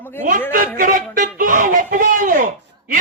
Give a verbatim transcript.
ಒಕ್ಕಲಿಗರ ಅಸ್ತಿತ್ವ ಒಪ್ಪಬಹುದು.